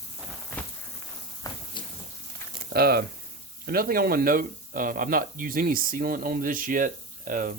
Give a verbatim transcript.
Uh, another thing I want to note, uh, I've not used any sealant on this yet. Uh,